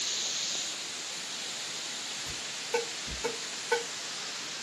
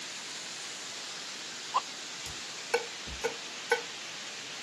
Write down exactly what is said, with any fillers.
(no speech)